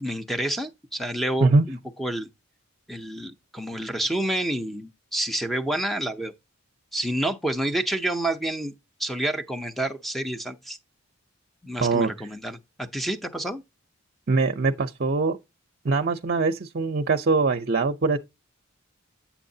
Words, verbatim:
me interesa, o sea, leo uh-huh. un poco el, el, como el resumen y si se ve buena, la veo. Si no, pues no. Y de hecho yo más bien solía recomendar series antes, más oh. que me recomendaran. ¿A ti sí te ha pasado? Me, me pasó nada más una vez, es un, un caso aislado por,